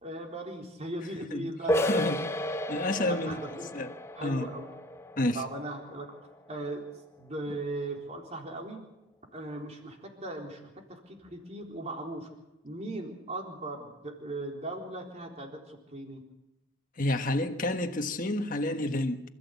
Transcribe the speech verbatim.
É, Maris, هي دي دي للأسف للأسف. حلو آه، قوي. طب ماشي. انا هسألك آه، ده سؤال سهل قوي. آه، مش محتاج ت- مش محتاج تفكير كتير ومعروف. مين اكبر د- آه، دولة فيها تعداد سكاني؟ هي حاليا كانت الصين، حاليا الهند.